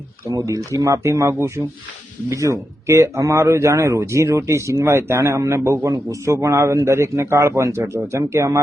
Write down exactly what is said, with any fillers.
તો હું દિલથી માફી માગું છું। બીજું કે અમારું જાણે રોજી રોટી છીનવાય ત્યારે અમને બહુ પણ ગુસ્સો પણ આવે અને દરેકને કાળ પણ ચડતો, જેમ કે અમારે